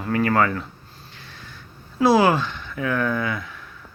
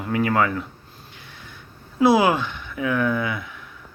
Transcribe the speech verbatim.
мінімально. Ну, е